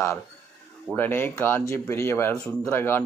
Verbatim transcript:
உடனே காஞ்சி பெரியவர் சுந்தரகாண்ட